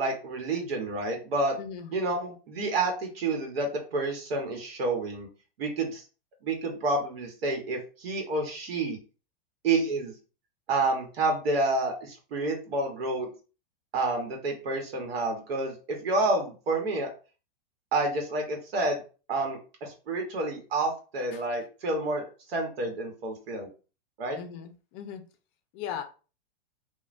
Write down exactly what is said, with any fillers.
like religion, right? But you know, the attitude that the person is showing, we could s- we could probably say if he or she is um have the spiritual growth um that a person have. Because if you have, for me, I just like it said, um spiritually often like feel more centered and fulfilled, right? Mm-hmm. Mm-hmm. Yeah.